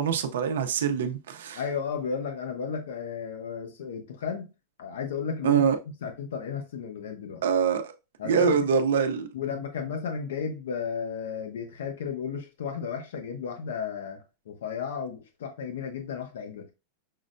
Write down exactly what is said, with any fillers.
ونص طالعين على السلم. ايوه اه بيقول لك، انا بقول لك آه، التخان، عايز اقول لك ان هم آه ساعتين طالعين على السلم لغايه دلوقتي. آه عايز اقول لك، جامد والله ال... ولما كان مثلا جايب آه، بيتخيل كده بيقول له شفت واحده وحشه، جايب له واحده رفيعه، وشفت واحده جميله جدا، واحده عجله.